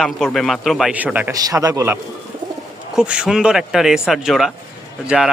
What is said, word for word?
দাম পড়বে মাত্র বাইশশো টাকা। সাদা গোলাপ, খুব সুন্দর একটা রেসার জোড়া, যারা